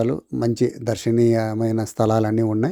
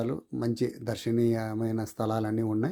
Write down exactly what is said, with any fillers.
మంచి దర్శనీయమైన స్థలాలన్నీ ఉన్నాయి.